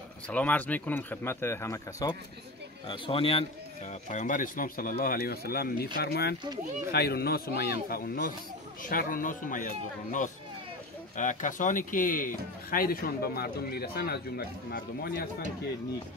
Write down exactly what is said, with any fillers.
سلام عرض میکنم خدمت همه کسا. ثانیاً پیامبر اسلام صلی الله علیه و سلم میفرمایند خیر الناس من ینفع الناس شر الناس من یضر الناس. کسانی که خیرشان به مردم میرسن از جمله مردمانی هستند که نیک